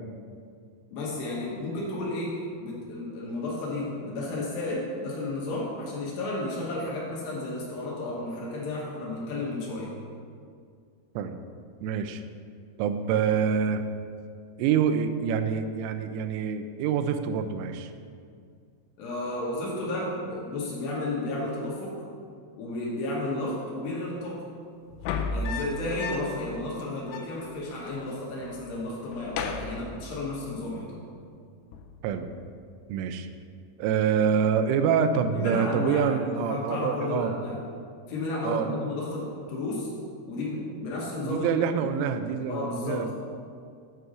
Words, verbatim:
بس يعني ممكن تقول ايه، بت... المضخه دي بتدخل السائل داخل النظام عشان يشتغل يشغل حاجات مثلا زي الاسطوانات او المحركات زي ما احنا كنا بنتكلم من شويه. طيب ماشي. طب آه، ايه و- يعني يعني يعني ايه وظيفته برضو؟ ماشي. آه وظيفته ده، بص، بيعمل بيعمل تدفق وبيعمل ضغط وبينقل الطاقه. يعني زي زي اي مضخه، هي المضخه الهيدروليكيه ما تفرقش عن اي مضخه تانيه مثلا زي مضخه الميه او اي حاجه، هنا بتشتغل نفس النظام يعتبر. حلو ماشي. آه ايه بقى؟ في طب منها طب ايه انواع، اه لو حابب تعرف اه اه برضو اه الانواع. في منها اول حاجه اه مضخه تروس، ودي ب- بنفس دي نظام زي اللي ال- احنا قلناها، دي اللي اه قلناها. بالظبط.